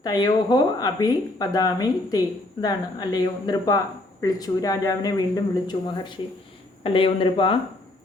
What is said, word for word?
തയോഹോ അഭി പദാമി തേ. ഇതാണ് അല്ലയോ നൃപ വിളിച്ചു, രാജാവിനെ വീണ്ടും വിളിച്ചു മഹർഷി. അല്ലയോ നൃപ,